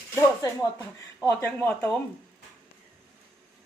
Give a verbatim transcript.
โดดใส่หม้อออกจากหม้อต้ม